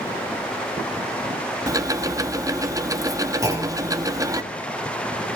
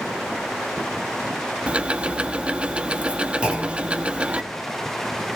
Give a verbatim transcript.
(no speech)